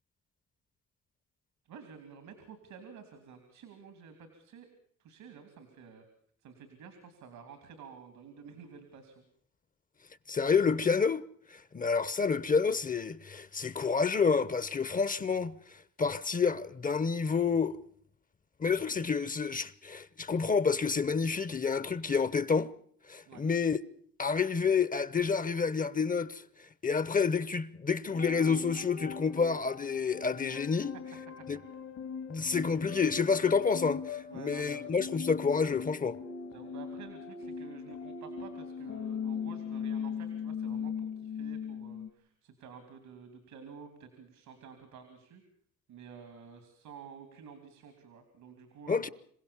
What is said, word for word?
Ouais, je viens de me remettre au piano là, ça faisait un petit moment que j'avais pas touché, touché, j'avoue, ça me fait, euh, ça me fait du bien, je pense que ça va rentrer dans, dans une de mes nouvelles passions. Sérieux, le piano? Mais alors ça, le piano, c'est c'est courageux, hein, parce que franchement, partir d'un niveau... Mais le truc, c'est que c'est- je, je comprends, parce que c'est magnifique, et il y a un truc qui est entêtant, Ouais. mais arriver à, déjà arriver à lire des notes, et après, dès que tu dès que ouvres les réseaux sociaux, tu te compares à des, à des génies, c'est c'est compliqué. Je sais pas ce que t'en penses, hein, Ouais, non, mais moi, je j'avoue. trouve ça courageux, franchement. J'avoue. Bah après, le truc, c'est que je me compare pas parce que, en gros, je veux rien en faire, tu vois, c'est vraiment pour kiffer, pour euh, essayer de faire un peu de, de piano, peut-être chanter un peu par-dessus, mais euh, sans aucune ambition, tu vois. Donc, du coup, Ok. euh,